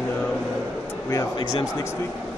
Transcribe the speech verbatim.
Um, we have exams next week.